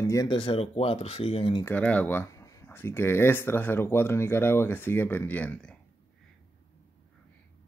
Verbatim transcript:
Pendiente cero cuatro sigue en Nicaragua. Así que extra cero cuatro en Nicaragua que sigue pendiente.